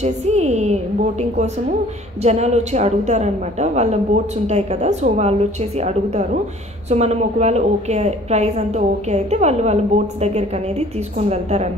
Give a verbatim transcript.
వచ్చేసి బోటింగ్ కోసము జనాలు వచ్చి అడుగుతారనమాట. వాళ్ళ బోట్స్ ఉంటాయి కదా, సో వాళ్ళు వచ్చేసి అడుగుతారు. సో మనం ఒకవేళ ఓకే ప్రైస్ అంతా ఓకే అయితే వాళ్ళు వాళ్ళ బోట్స్ దగ్గరికి అనేది తీసుకొని వెళ్తారనమాట.